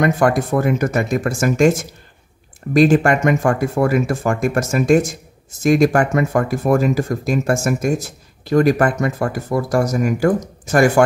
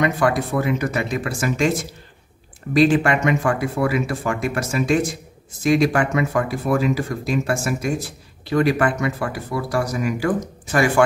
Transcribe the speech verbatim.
forty-four into thirty percentage, B department forty-four into forty percentage, C department forty-four into fifteen percentage, Q department forty-four thousand into sorry